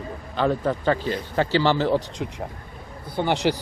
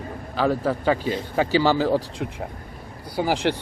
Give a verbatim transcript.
Ale tak, tak jest, takie mamy odczucia. To są nasze